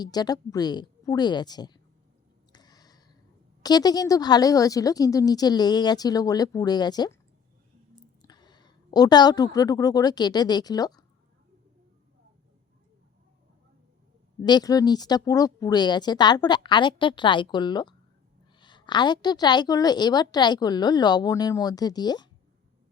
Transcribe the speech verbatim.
পিৎজাটা পুড়ে পুড়ে গেছে। খেতে কিন্তু ভালোই হয়েছিল, কিন্তু নিচে লেগে গেছিলো বলে পুড়ে গেছে। ওটাও টুকরো টুকরো করে কেটে দেখলো দেখলো নিচটা পুরো পুড়ে গেছে। তারপরে আরেকটা ট্রাই করলো আরেকটা ট্রাই করলো এবার ট্রাই করলো লবণের মধ্যে দিয়ে